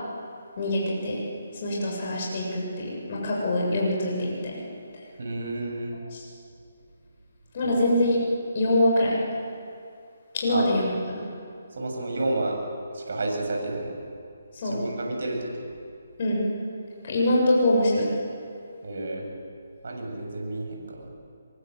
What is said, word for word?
逃げてて、その人を探していくっていう、まあ、過去を読み解いていったり。うーん、まだ全然よんわくらい。昨日でよんわかな。そもそもよんわしか配信されてない。そう。自分が見てるってこと。うん。今んとこ面白い。えー、アニメ全然見えへんから。